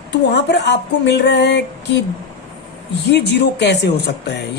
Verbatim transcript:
तो वहां पर आपको मिल रहा है कि ये जीरो कैसे हो सकता है।